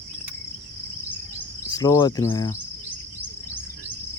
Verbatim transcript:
ஸ்லோவாக திரும்ப